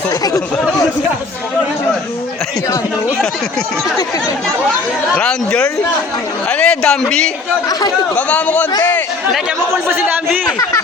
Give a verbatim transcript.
Round girl? Ano yan, Dambi? Baba mo konti. Lagyan mo pulpo si Dambi.